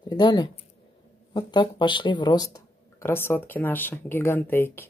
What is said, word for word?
Видали? Вот так пошли в рост красотки наши, гигантейки.